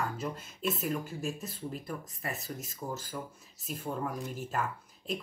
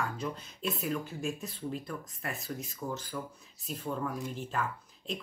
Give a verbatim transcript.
e se lo chiudete subito stesso discorso, si forma l'umidità.